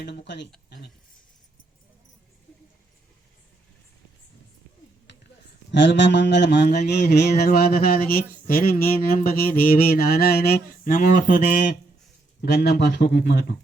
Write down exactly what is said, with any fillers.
రెండు ముక్కది సర్వమంగళ మాంగళ్యే శివే సర్వార్థసాధకే శరణ్యే త్ర్యంబకే దేవే నారాయణే నమోస్తుతే. గంధం పసుపు కుంకుమ